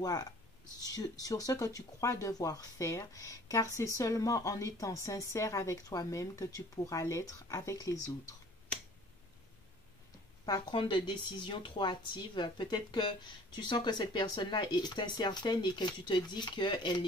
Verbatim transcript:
sur, sur ce que tu crois devoir faire, car c'est seulement en étant sincère avec toi-même que tu pourras l'être avec les autres. Par contre, de décision trop hâtive, peut-être que tu sens que cette personne-là est incertaine et que tu te dis qu'elle